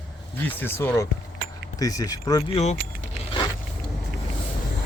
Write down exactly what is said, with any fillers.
двісті сорок тисяч пробігу.